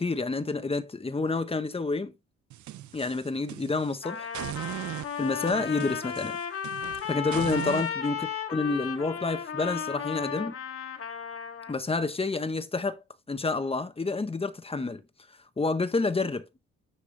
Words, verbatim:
كثير يعني أنت إذا أنت هو ناوي كان يسوي يعني مثلا يداوم الصبح في المساء يدرس مثلا، فكنت أقول إن ترى أنت يمكن الورك لايف بالانس راح ينعدم، بس هذا الشيء يعني يستحق إن شاء الله إذا أنت قدرت تتحمل. وقلت له جرب